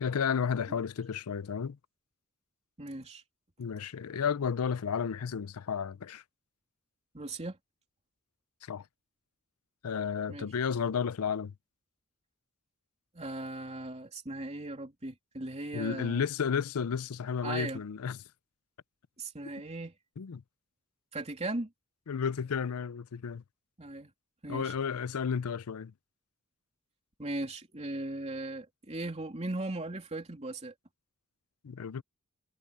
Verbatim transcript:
كده كده يعني واحد هيحاول يفتكر شوية. تمام. ماشي. ماشي. ايه أكبر دولة في العالم من حيث المساحة يا باشا؟ روسيا. صح. آه طب ماشي. ايه أصغر دولة في العالم؟ آه اسمها ايه يا ربي اللي هي. ال- اللي لسه لسه لسه صاحبها ميت ايوه. من اسمها ايه؟ فاتيكان. الفاتيكان. أيوة الفاتيكان. ايوه. هو ماشي. هو اسألني أنت بقى شوية. ماشي. آه ايه هو مين هو مؤلف رواية البؤساء؟